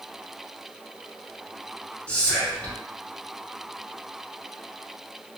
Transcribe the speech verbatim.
Set.